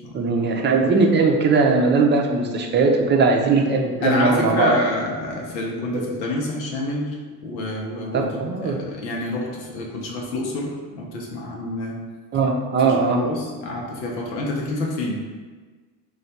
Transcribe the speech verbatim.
طب احنا عايزين نتقابل كده ما دام بقى في المستشفيات وكده، عايزين نتقابل كده انا على ونقعد مع فكرة بعض. في كنت في الطريق ساحل شامل و... و... طب وطلع كويس. يعني رحت في... كنت شغال في الأقصر، لو تسمع عن اه اه مستشفى اه. الباص قعدت فيها فترة. انت تكليفك فين؟